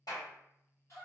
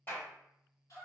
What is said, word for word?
(no speech)